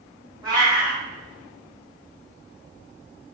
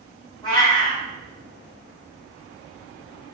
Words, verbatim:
Wow